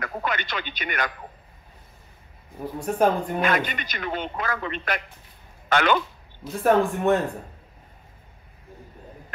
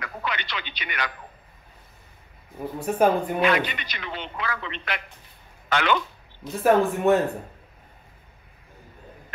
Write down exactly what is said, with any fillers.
kuko hari cyo gikenera ko Musesanguzi mwenza nta kindi kintu bokora ngo bita Allo Musesanguzi mwenza